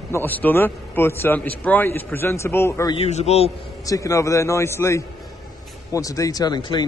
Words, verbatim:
Not a stunner, but um, it's bright, it's presentable, very usable, ticking over there nicely. Wants a detail and clean.